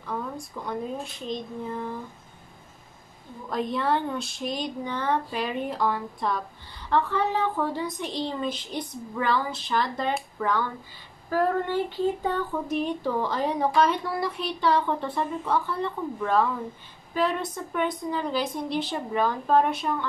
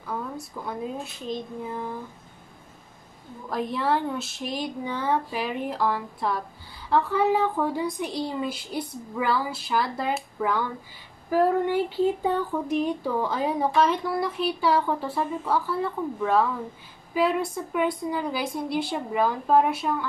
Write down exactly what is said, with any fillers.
arms, kung ano yung shade niya. Ayan, yung shade na Perry on top. Akala ko dun sa image is brown siya, dark brown. Pero nakikita ko dito, ayan o, kahit nung nakita ko to, sabi ko, akala ko brown. Pero sa personal guys, hindi siya brown, para siyang